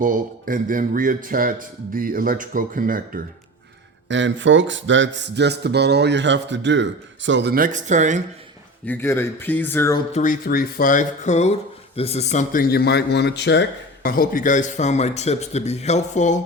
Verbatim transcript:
bolt and then reattach the electrical connector. And folks, that's just about all you have to do. So the next time you get a P zero three three five code, this is something you might want to check. I hope you guys found my tips to be helpful.